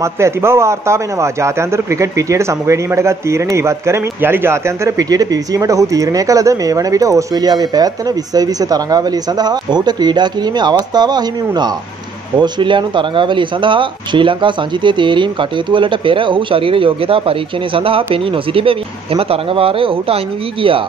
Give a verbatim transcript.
මත්ව ඇති බව වාර්තා වෙනවා. ජාත්‍යන්තර ක්‍රිකට් පිටියට සමු ගැනීමට ගත් තීරණය ඉවත් කරමින් යලි ජාත්‍යන්තර පිටියට පිවිසීමට ඔහු තීරණය කළද මේ වන විට ඕස්ට්‍රේලියාවේ පැවැත්වෙන විස්සයි විස්ස තරඟාවලිය සඳහා ඔහුට ක්‍රීඩා කිරීමේ අවස්ථාව අහිමි වුණා. ඕස්ට්‍රේලියානු තරඟාවලිය සඳහා ශ්‍රී ලංකා සංචිතයේ තේරීම් කටයුතු වලට පෙර ඔහු ශරීර යෝග්‍යතා පරීක්ෂණය සඳහා පෙනී නොසිටි බැවින් එම තරඟ වාරය ඔහුට අහිමි වී ගියා.